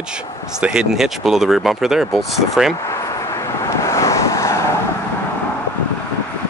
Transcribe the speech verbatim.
It's the hidden hitch below the rear bumper there, it bolts to the frame.